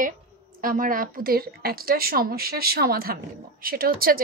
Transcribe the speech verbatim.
আমার আপুদের একটা সমস্যার সমাধান দেব, সেটা হচ্ছে যে